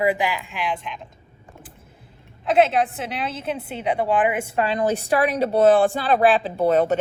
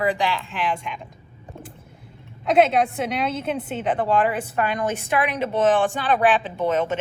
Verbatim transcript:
where that has happened. Okay guys, so now you can see that the water is finally starting to boil. It's not a rapid boil, but